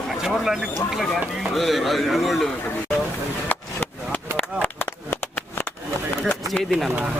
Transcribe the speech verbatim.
చివరిలో గుంటలు కానీ చేదినా